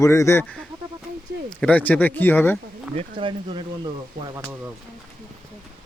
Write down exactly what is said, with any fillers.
এতে এটা চেপে কি হবে? নেট চালাইনি তো, নেট বন্ধ পাঠাবো।